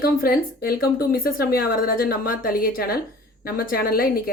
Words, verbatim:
Welcome friends, welcome to Mrs Ramya Varadarajan நம்ம தலிகை channel. நம்ம சேனல்ல இன்னைக்கு